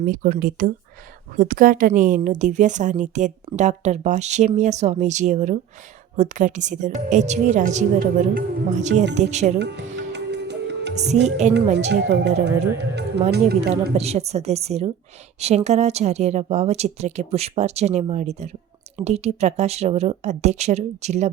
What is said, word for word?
ಹಮ್ಮಿಕೊಂಡಿದ್ದು, ಉದ್ಘಾಟನೆಯನ್ನು ದಿವ್ಯ ಸಾನ್ನಿಧ್ಯ ಡಾಕ್ಟರ್ ಭಾಷ್ಯಮ್ಯ ಸ್ವಾಮೀಜಿಯವರು ಉದ್ಘಾಟಿಸಿದರು. ಎಚ್ ವಿ ರಾಜೀವರವರು ಮಾಜಿ ಅಧ್ಯಕ್ಷರು, ಸಿ ಎನ್ ಮಂಜೇಗೌಡರವರು ಮಾನ್ಯ ವಿಧಾನ ಪರಿಷತ್ ಸದಸ್ಯರು ಶಂಕರಾಚಾರ್ಯರ ಭಾವಚಿತ್ರಕ್ಕೆ ಪುಷ್ಪಾರ್ಚನೆ ಮಾಡಿದರು. ಡಿ ಟಿ ಪ್ರಕಾಶ್ ರವರು ಅಧ್ಯಕ್ಷರು, ಜಿಲ್ಲಾ